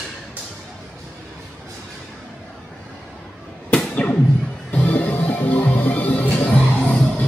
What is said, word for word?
(no speech)